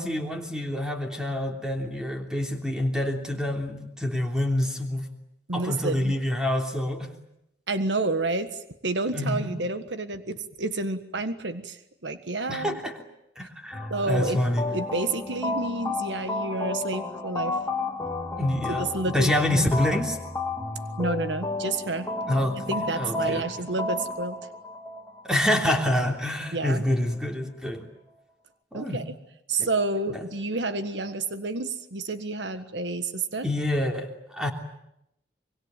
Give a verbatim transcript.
you once you have a child, then you're basically indebted to them, to their whims up Listen, until they leave your house. So I know, right? They don't tell you. They don't put it in, it's it's in fine print. Like, yeah. So That's it, funny. It basically means, yeah, you're a slave for life. Yeah. Does she have any siblings? No, no, no. Just her. Oh, I think that's okay. why, yeah, she's a little bit spoiled. Yeah. It's good, it's good, it's good. Okay. So do you have any younger siblings? You said you had a sister? Yeah. I